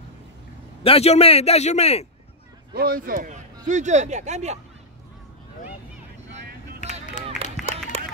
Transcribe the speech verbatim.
That's your man, that's your man. Go Enzo. Switch it. Cambia, cambia.